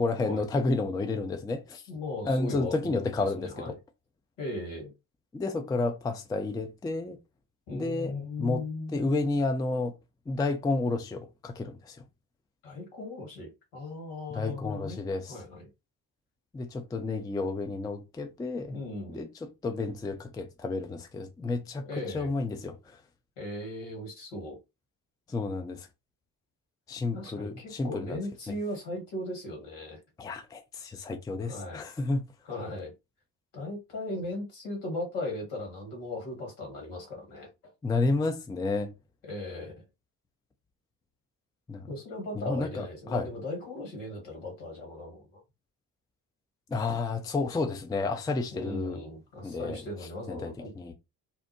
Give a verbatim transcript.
こら辺の類のものを入れるんですね。まあ、あのちょっと時によって変わるんですけど。はい、ええー、で、そこからパスタ入れて、で、持って上にあの大根おろしをかけるんですよ。大根おろし、あ大根おろしです。はいはい、で、ちょっとネギを上に乗っけて、うん、で、ちょっとめんつゆかけて食べるんですけど、めちゃくちゃうまいんですよ。えー、えー、美味しそう。そうなんです。シンプル、シンプルなんですけどね。めんつゆは最強ですよね。いや、めんつゆ最強です。はい。はい。大体めんつゆとバター入れたら何でも和風パスタになりますからね。なりますね。ええー。それはバターは入れないですね。はい、でも大根おろし入れるんだったらバター邪魔だもんな。ああ、そう、そうですね。あっさりしてるんで、うん、あっさりしてるの全体的に。